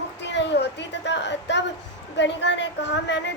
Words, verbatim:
मुक्ति नहीं होती। तथा तब गणिका ने कहा, मैंने